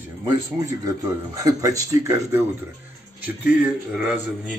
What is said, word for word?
Мы смузи готовим почти каждое утро, четыре раза в неделю.